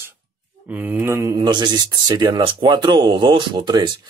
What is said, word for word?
No, no sé si serían las cuatro o dos o tres.